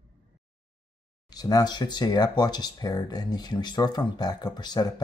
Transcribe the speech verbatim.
So now it should say your Apple Watch is paired and you can restore from backup or set it back.